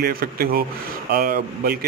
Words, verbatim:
effective हो, बल्कि